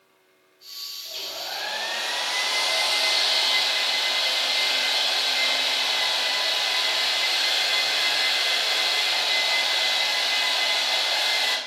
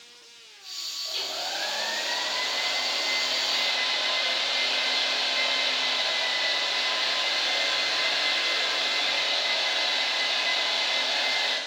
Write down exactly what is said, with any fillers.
(no speech)